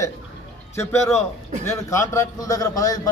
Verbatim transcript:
చెప్పారో నేను కాంట్రాక్టుల దగ్గర పదహైదు